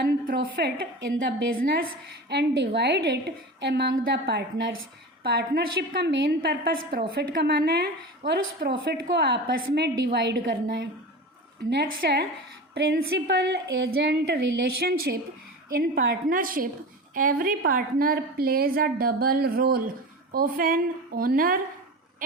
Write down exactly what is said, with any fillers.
earn profit in the business and divide it among the partners. Partnership का main purpose profit कमाना है और उस प्रॉफिट को आपस में डिवाइड करना है. नेक्स्ट है principal agent relationship. In partnership every partner plays a double role of an owner